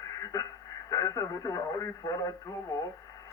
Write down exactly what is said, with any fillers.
Da ist er mit dem Audi vor der Turbo.